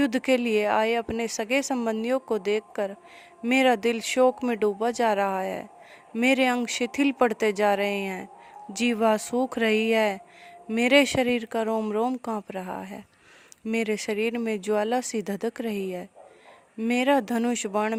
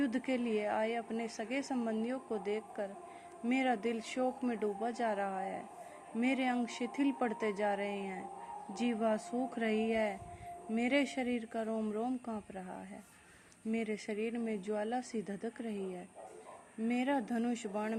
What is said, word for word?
युद्ध के लिए आए अपने सगे संबंधियों को देखकर मेरा दिल शोक में डूबा जा रहा है। मेरे अंग शिथिल पड़ते जा रहे हैं, जीवा सूख रही है, मेरे शरीर का रोम रोम कांप रहा है, मेरे शरीर में ज्वाला सी धधक रही है। मेरा धनुष बाण